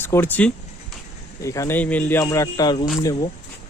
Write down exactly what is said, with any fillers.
করছি। এখানেই মেনলি আমরা একটা রুম নেব।